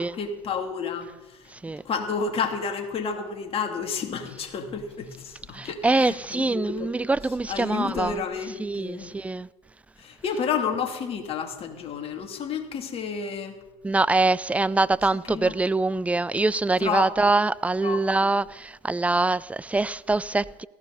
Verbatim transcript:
Che paura. Sì. Quando capitano in quella comunità dove si mangiano le persone. Eh sì, non Aiuto. mi ricordo come si Aiuto chiamava. Sì, veramente. sì. Io però non l'ho finita la stagione, non so neanche se... No, è, è andata tanto per le lunghe. Io sono Troppo, arrivata alla, troppo. alla s- sesta o settima